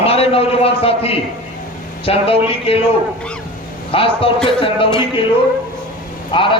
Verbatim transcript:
हमारे नौजवान साथी चंदौली के लोग, खास तौर से चंदौली के लोग